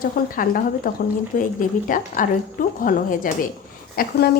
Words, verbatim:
যখন ঠান্ডা হবে তখন কিন্তু এই গ্রেভিটা আরও একটু ঘন হয়ে যাবে। এখন আমি